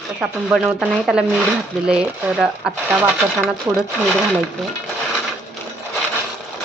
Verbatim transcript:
तसं आपण बनवतानाही त्याला मीठ घातलेलं आहे, तर आत्ता वापरताना थोडंच मीठ घालायचं आहे.